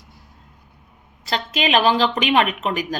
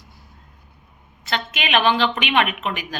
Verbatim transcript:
ಚಕ್ಕೆ ಲವಂಗ ಪುಡಿ ಮಾಡಿಟ್ಕೊಂಡಿದ್ನಲ್ಲ